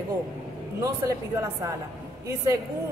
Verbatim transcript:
no se le pidió a la sala. Y según